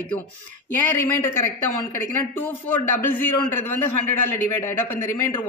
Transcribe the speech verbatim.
ஏன் ரிமைண்டர் கரெக்டாக one கிடைக்குன்னா two four double ஜீரோன்றது வந்து ஹண்ட்ரடால் டிவைட் ஆகிடும். அப்போ இந்த ரிமைண்டர்